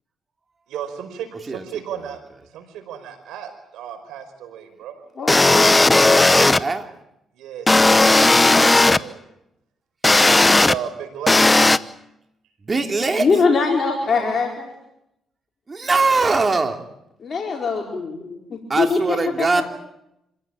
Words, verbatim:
Yo, some chick, oh, some chick on that, okay. some chick on that app uh, passed away, bro. App? Yeah. Uh, Big Leg. Big Leg? You do not know her. No. Man, though. I swear to God.